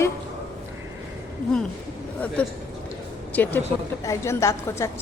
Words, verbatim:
হুম তো চেটে একজন দাঁত কোচাচ্ছে।